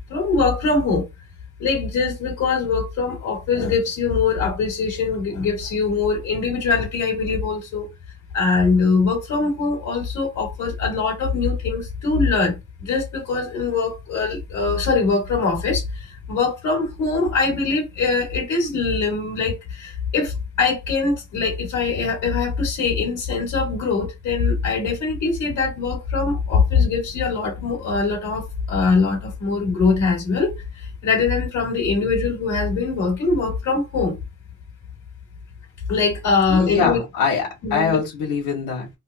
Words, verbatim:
from work from home. Like just because work from office gives you more appreciation, gi- gives you more individuality, I believe also. And uh, work from home also offers a lot of new things to learn. Just because in work, uh, uh, sorry, work from office, work from home, I believe uh, it is lim- like if I can like if I if I have to say in sense of growth, then I definitely say that work from office gives you a lot more, a lot of a lot of more growth as well, rather than from the individual who has been working work from home. Like uh, individual. Yeah, I I also believe in that.